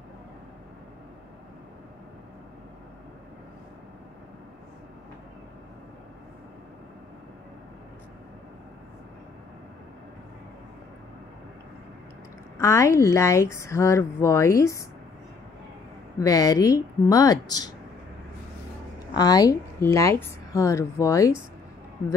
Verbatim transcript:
I likes her voice very much. I likes her voice